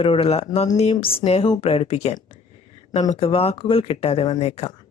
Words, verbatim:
അവരോടുള്ള നന്ദിയും സ്നേഹവും പ്രകടിപ്പിക്കാൻ നമുക്ക് വാക്കുകൾ കിട്ടാതെ വന്നേക്കാം.